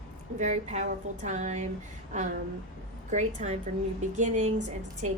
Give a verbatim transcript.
Very powerful time. Um, great time for new beginnings and to take